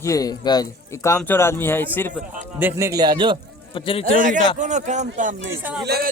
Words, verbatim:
ये गाइस ये कामचोर आदमी है, सिर्फ देखने के लिए आ जो कोनो काम काम नहीं।